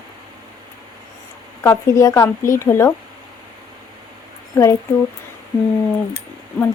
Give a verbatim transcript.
Coffee দেওয়া complete হলো। এবার একটু মানে